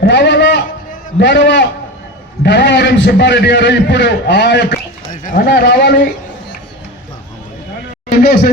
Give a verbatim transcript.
రావాలా గౌరవ ధర్మవరం సుబ్బారెడ్డి గారు ఇప్పుడు ఆ యొక్క అన్న రావాలి.